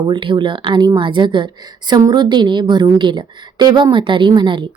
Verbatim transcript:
पाऊल ठेवलं आणि माझं घर समृद्धीने भरून गेलं. तेव्हा म्हातारी म्हणाली,